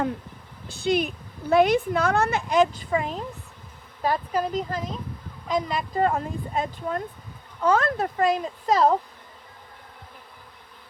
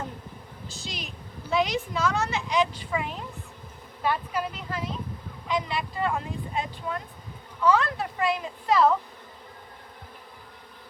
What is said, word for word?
Um, she lays not on the edge frames. That's going to be honey and nectar on these edge ones. On the frame itself,